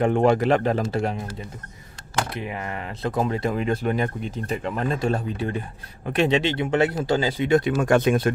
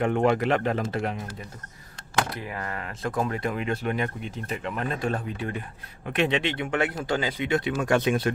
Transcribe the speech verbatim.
luar gelap dalam terang macam tu. Okey, uh, so korang boleh tengok video sebelum ni aku pergi tinted kat mana, itulah video dia. Okey, jadi jumpa lagi untuk next video. Terima kasih.